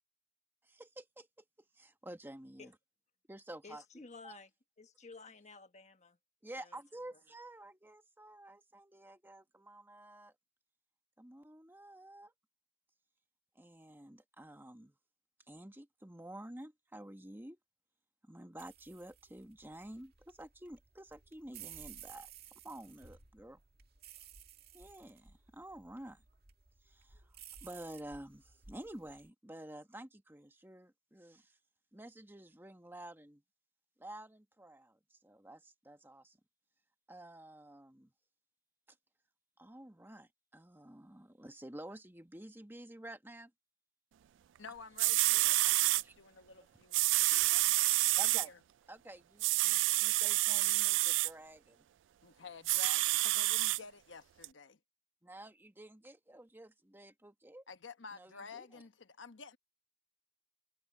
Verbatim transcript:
Well, Jamie, you're you're so It's positive. July. It's July in Alabama. Yeah, I guess so. I guess so. Hey, San Diego, come on up. Come on up. And um, Angie, good morning. How are you? I'm gonna invite you up too, Jane. Looks like you looks like you need an invite. Come on up, girl. Yeah, all right. But um, anyway, but uh, thank you, Chris. Your your messages ring loud and loud and proud. So that's that's awesome. Um, all right. Uh, let's see, Lois, are you busy, busy right now? No, I'm right here. I'm just doing a little few. Okay, okay. You, you, you say something. You need the dragon. Okay, a dragon, because I didn't get it yesterday. No, you didn't get yours yesterday, Pookie. I get my no, dragon today. I'm getting.